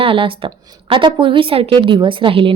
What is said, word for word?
आला असता. आता पूर्वीसारखे दिवस राहिले